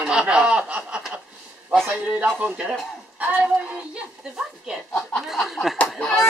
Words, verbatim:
Vad säger du idag, funkar det? Det var ju jättevackert. Men...